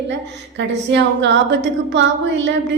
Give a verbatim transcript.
இல்லை, கடைசியாக அவங்க ஆபத்துக்கு பாவம் இல்லை அப்படி